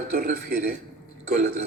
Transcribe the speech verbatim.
¿A qué te refieres con la